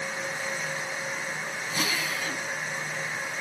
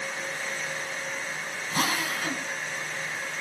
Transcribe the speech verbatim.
(no speech)